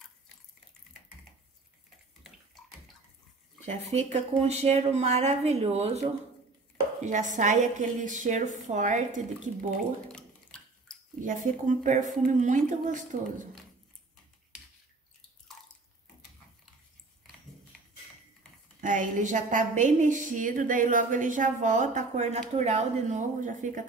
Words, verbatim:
Já fica com um cheiro maravilhoso. Já sai aquele cheiro forte de que boa. Já fica um perfume muito gostoso. Aí ele já tá bem mexido, daí logo ele já volta a cor natural de novo, já fica